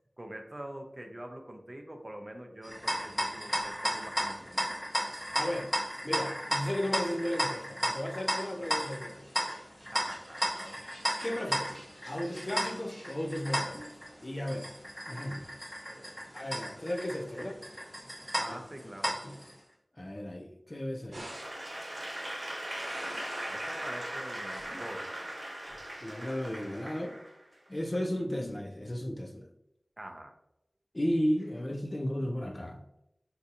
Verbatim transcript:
Con esto que yo hablo contigo, por lo menos yo tengo más conocimiento. A ver, mira, yo sé que no me entiendo la encuesta, te voy a hacer una pregunta. ¿Qué prefieres? ¿Autos clásicos o autos modernos? Y a ver. A ver, ¿tú sabes qué es esto, verdad? Ah, sí, claro. A ver, ahí. ¿Qué ves ahí? No, no, no, no. Eso es un Tesla, eso es un Tesla. Ajá. Y a ver si tengo otro por acá.